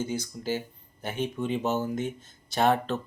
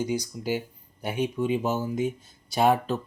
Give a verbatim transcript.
తీసుకుంటే దహీ పూరి బాగుంది, చాట్